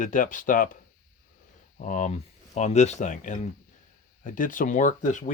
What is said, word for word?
the depth stop um, on this thing. And I did some work this week.